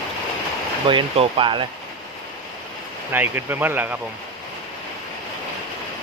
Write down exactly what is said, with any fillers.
บ่เห็นตัวปลาเลยในขึ้นไปหมดแล้วครับผม